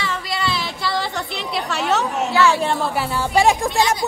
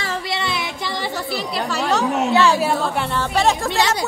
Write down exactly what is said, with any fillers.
hubiera echado esos cien que falló, ya hubiéramos ganado. Pero es que usted la